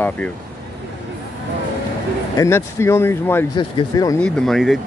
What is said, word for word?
Stop you. And that's the only reason why it exists, because they don't need the money. They